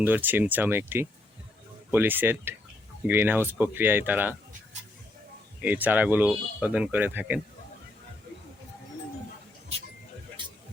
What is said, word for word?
সুন্দর ছিমছাম একটি palisade green house প্রক্রিয়ায় তারা এই চারাগুলো উৎপাদন করে থাকেন।